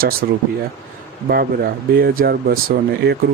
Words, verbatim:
પચાસ રૂપિયા, બાબરા બે હજાર બસો ને એક